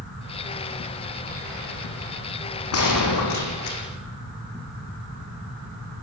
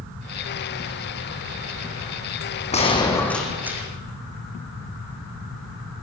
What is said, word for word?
(no speech)